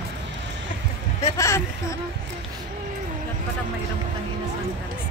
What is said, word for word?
Dapat palang mayroong patangin na sandals.